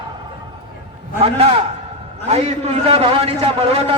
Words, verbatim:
अण्णा आई Tulja भवानीच्या बळवटा